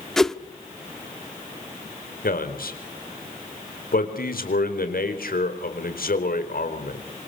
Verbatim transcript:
guns, but these were in the nature of an auxiliary armament.